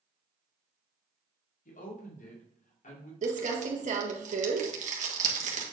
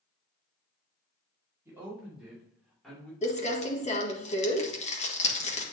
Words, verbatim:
Disgusting sound of food?